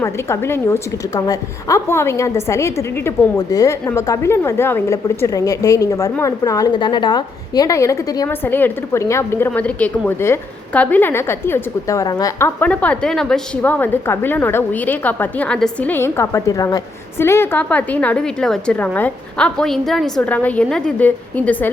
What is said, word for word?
மாதிரி கபிலன் யோசிச்சுக்கிட்டு இருக்காங்க. அப்போ அவங்க அந்த சிலையை திருடிட்டு போகும்போது நம்ம கபிலன் வந்து அவங்கள பிடிச்சிடுறீங்க. டே நீங்கள் வர்மா அனுப்பின ஆளுங்க தானடா, ஏன்டா எனக்கு தெரியாமல் சிலையை எடுத்துகிட்டு போகிறீங்க அப்படிங்கிற மாதிரி கேட்கும்போது கபிலனை கத்தி வச்சு குத்த வராங்க. அப்போன்னு பார்த்து நம்ம சிவா வந்து கபிலனோட உயிரே காப்பாற்றி அந்த சிலையும் காப்பாற்றிடுறாங்க. சிலையை காப்பாற்றி நடு வீட்டில் வச்சிடுறாங்க. அப்போது இந்திராணி சொல்கிறாங்க, என்னது இது, இந்த சிலை